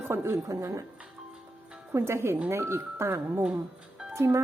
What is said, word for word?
คนอื่นคนนั้นคุณจะเห็นในอีกต่างมุมที่มาก